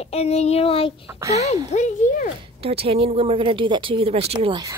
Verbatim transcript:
and then you're like, Dad, put it here. D'Artagnan, when we're going to do that to you the rest of your life.